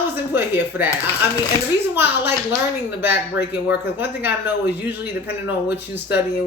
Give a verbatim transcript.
I wasn't put here for that. I, I mean, and the reason why I like learning the backbreaking work, because one thing I know is usually depending on what you study and